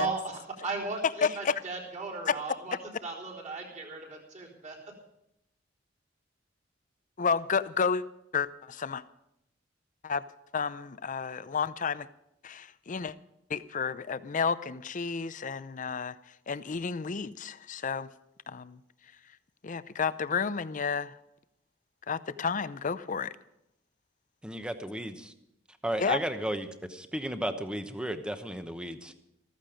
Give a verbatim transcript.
Well, I want to get my dead goat around. Once it's not living, I'd get rid of it too, Beth. Well, go, go some have some uh, long time, you know, for uh, milk and cheese and uh, and eating weeds. So, um, yeah, if you got the room and you got the time, go for it. And you got the weeds. All right, yeah. I got to go. You, speaking about the weeds, we're definitely in the weeds.